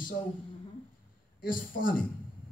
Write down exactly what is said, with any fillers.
So mm-hmm. It's funny.